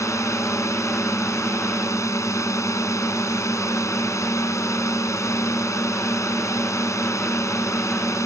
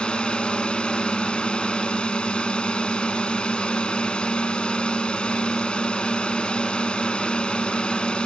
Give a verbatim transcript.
(no speech)